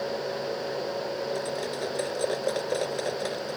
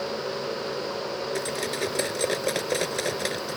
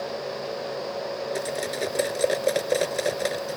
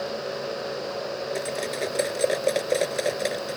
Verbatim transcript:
(no speech)